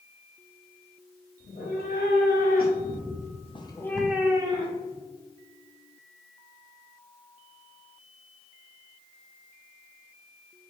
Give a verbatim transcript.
(no speech)